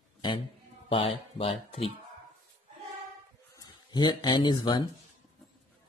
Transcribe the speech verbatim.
n pi by three. Here n is one